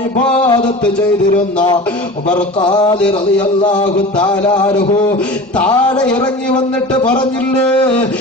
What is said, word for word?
ഇബാദത്ത് ചെയ്തിരുന്ന ഉമർ ഖാദിർ റളിയല്ലാഹു തആല അൻഹു താഴെ ഇറങ്ങി വന്നിട്ട് പറഞ്ഞില്ലേ,